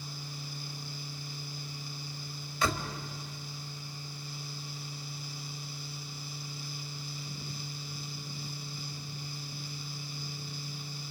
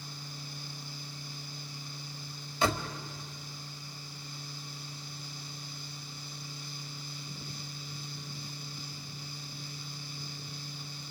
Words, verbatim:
(no speech)